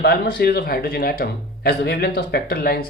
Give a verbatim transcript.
Balmer series of hydrogen atom has the wavelength of spectral lines